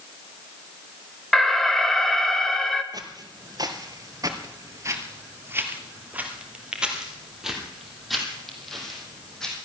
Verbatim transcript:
(no speech)